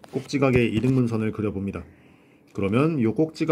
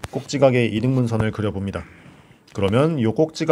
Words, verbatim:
꼭지각의 이등분선을 그려봅니다. 그러면 이 꼭지각